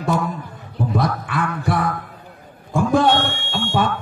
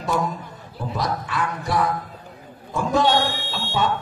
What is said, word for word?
membuat angka kembar empat.